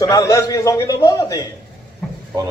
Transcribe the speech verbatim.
So now lesbians don't get no love then.